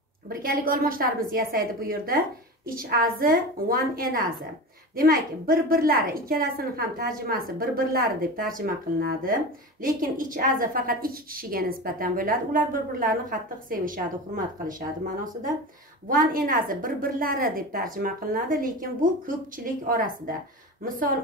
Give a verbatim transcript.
Birgalik almashlarimiz yasaydi bu yerda. Ich azi, one en azi. Demak, bir-birlari ikkalasini ham tarjimasi bir-birlari deb tarjima qilinadi. Lekin ich azi faqat ikki kishiga nisbatan bo'ladi. Ular bir-birlarini qattiq sevishadi, hurmat qilishadi ma'nosida. One en azi bir-birlari deb tarjima qilinadi, lekin bu ko'pchilik orasida. Misol